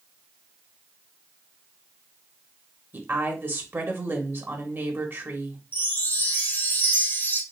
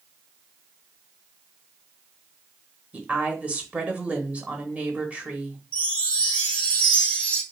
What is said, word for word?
He eyed the spread of limbs on a neighbor tree.